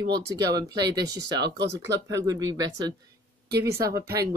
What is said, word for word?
you want to go and play this yourself, go to Club Penguin Rewritten, give yourself a penguin